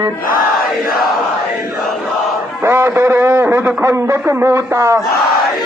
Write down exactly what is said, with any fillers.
Badar Uhud খন্দক মুতা